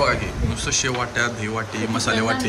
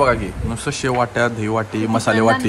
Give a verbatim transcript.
बघा की नुसतं शेव वाट्या, दही वाटी, मसाले वाटी